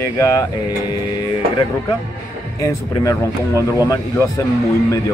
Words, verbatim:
Llega eh, Greg Rucka en su primer run con Wonder Woman y lo hace muy medio.